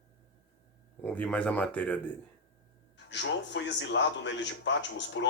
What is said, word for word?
Vamos ouvir mais a matéria dele. João foi exilado na ilha de Patmos por